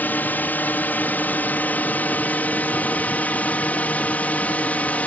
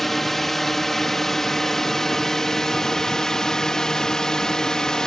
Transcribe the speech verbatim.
(no speech)